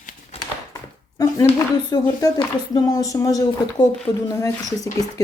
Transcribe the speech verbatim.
Ну, не буду всього гортати, просто думала, що може випадково попаду на, знаєте, щось якесь таке